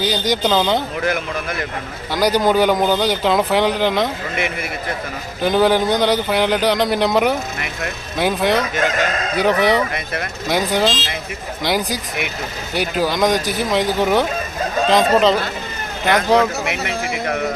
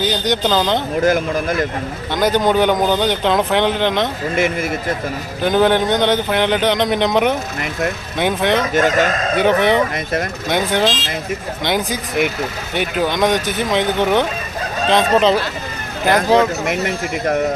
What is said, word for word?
ఎంత చెప్తున్నావు? మూడు వేల మూడు వందలు చెప్పాను అన్న. అయితే మూడు వేల మూడు వందలు చెప్తాను. ఫైనల్ రేట్ అన్న రెండు ఎనిమిదికి ఇచ్చేస్తాను. రెండు వేల ఎనిమిది వందలు అయితే ఫైనల్ రేట్ అన్న. మీ number nine five nine five zero five zero five nine seven nine seven nine six nine six eight two eight two అన్నది వచ్చేసి Mydukur transport transport main main city